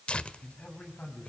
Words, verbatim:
in every country.